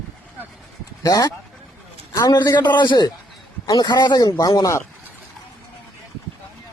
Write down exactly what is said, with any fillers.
হ্যাঁ আপনার দিকে একটা রয়েছে আপনি খারাপ থাকেন ভাঙবো না আর